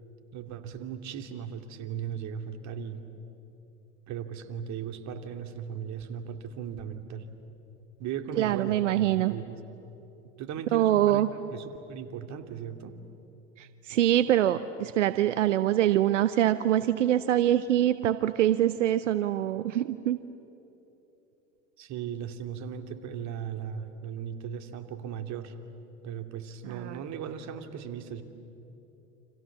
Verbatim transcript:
Nos va a hacer muchísima falta si algún día nos llega a faltar y... Pero pues como te digo, es parte de nuestra familia, es una parte fundamental. Vive con mi Claro, me abuela. imagino. Tú también tienes una pareja, No, es súper importante, ¿cierto? sí, pero espérate, hablemos de Luna, o sea, ¿cómo así que ya está viejita? ¿Por qué dices eso? No. Sí, lastimosamente pues, la, la, la lunita ya está un poco mayor, pero pues no, no, Ay, igual no seamos pesimistas.